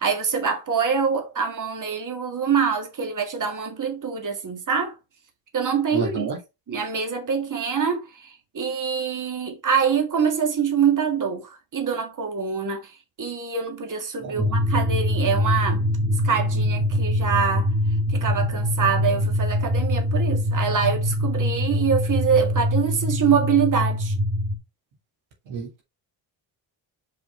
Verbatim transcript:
Aí você apoia a mão nele e usa o mouse, que ele vai te dar uma amplitude, assim, sabe? Eu não tenho uhum. isso. Minha mesa é pequena e aí comecei a sentir muita dor. E dor na coluna, e eu não podia subir uma cadeirinha, é uma escadinha que já ficava cansada. Aí eu fui fazer academia por isso. Aí lá eu descobri e eu fiz por causa de exercício de mobilidade.